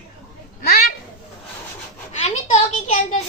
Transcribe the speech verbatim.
মা আমি তোকে খেলতে